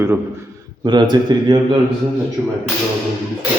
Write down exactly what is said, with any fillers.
buyurup müracaat edebilirler bize. Hükümetin lazım gibi.